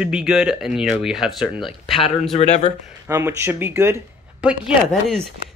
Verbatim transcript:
should be good, and you know, we have certain like patterns or whatever, um, which should be good. But yeah, that is